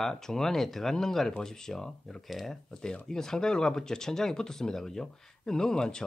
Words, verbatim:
중간에 들어갔는가를 보십시오. 이렇게 어때요? 이건 상당히 올라가 붙죠. 천장이 붙었습니다. 그죠? 너무 많죠.